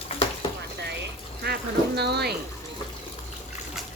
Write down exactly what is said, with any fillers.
หวานใจห้าพนมน้อย